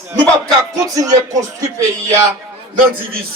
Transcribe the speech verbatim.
Nous ne pouvons pas continuer à construire le pays dans la division.